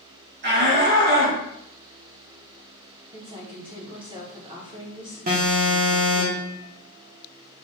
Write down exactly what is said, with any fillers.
Hence I content myself with offering this.